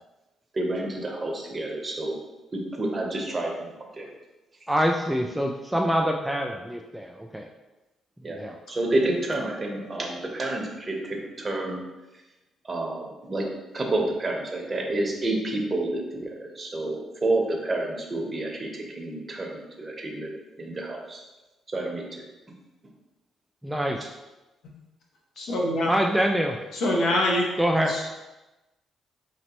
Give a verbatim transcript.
They rented the house together, so we, we I just drive him up there. I see. So some other parent live there. Okay. Yeah. Yeah. So they take turn. I think um, the parents actually take turn. Um, like a couple of the parents, like there is eight people live together. So four of the parents will be actually taking turn to actually live in the house. So I don't need to. Nice. So now, hi Daniel. So now you go ahead.